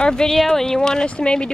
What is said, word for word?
our video and you want us to maybe do